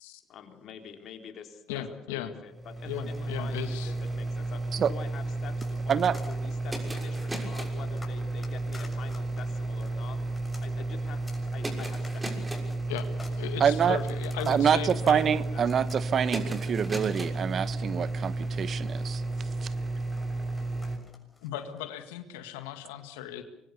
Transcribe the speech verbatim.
um, maybe maybe this yeah doesn't yeah really fit. But in, yeah, in my yeah, mind, this, this makes sense. So, do I have steps? I'm not. These steps initially, whether they, they get me the final decimal or not. I, I just have. I, I have yeah. I'm not. I'm not defining. I'm not defining computability. I'm asking what computation is. But but I think uh, Shamash answered it